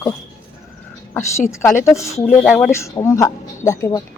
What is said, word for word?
আর শীতকালে তো ফুলের একবারে সম্ভার যাকে বলে।